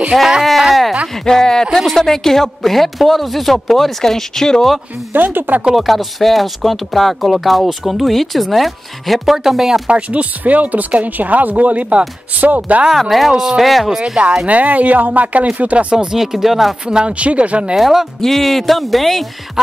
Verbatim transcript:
É, é, temos também que repor os isopores que a gente tirou, uhum. tanto para colocar os ferros quanto para colocar os conduítes, né? Repor também a parte dos feltros que a gente rasgou ali para soldar, oh, né, os ferros, verdade. né? E arrumar aquela infiltraçãozinha que deu na, na antiga janela. E também